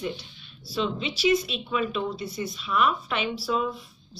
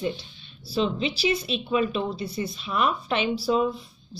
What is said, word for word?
Great. So which is equal to, this is half times of